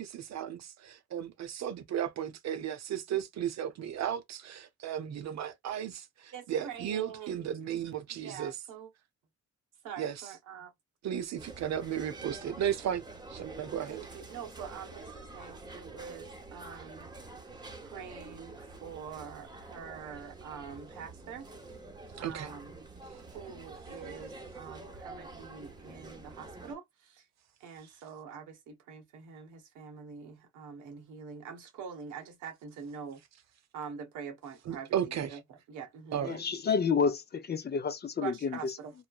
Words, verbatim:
Missus Hanks, um, I saw the prayer point earlier. Sisters, please help me out. Um, you know, my eyes, Just they are healed in the name of Jesus. Yeah, so sorry yes. For, um, please, if you can help me repost it. No, it's fine. Shamina, go ahead. No, for um, Missus Hanks is um, praying for her um, pastor. Okay. Um, who is um, currently in the hospital. And so obviously praying for him, his family, um, and healing. I'm scrolling. I just happen to know um, the prayer point. Okay. Yeah. Mm-hmm. All right. She said he was taken to the hospital Rush again. Hospital.